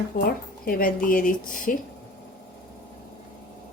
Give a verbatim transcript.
তারপর এবার দিয়ে দিচ্ছি